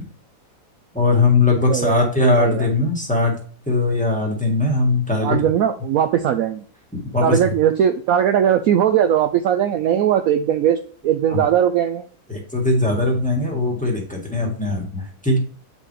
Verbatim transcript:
और हम लगभग चलो सात या आठ बढ़िया। दिन में सात या आठ दिन में हम आठ टारगेट दिन में वापस आ जाएंगे। वापस। टारगेट अचीव टारगेट अगर अचीव हो गया तो वापस आ जाएंगे, नहीं हुआ तो एक दिन वेस्ट, एक दिन हाँ, ज्यादा रुकेंगे। एक दो दिन ज्यादा रुक जाएंगे, वो कोई दिक्कत नहीं है अपने आप में, ठीक।